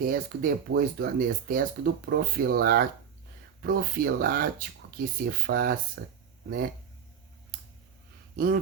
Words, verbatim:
anestésico, depois do anestésico, do profilático, profilático que se faça, né?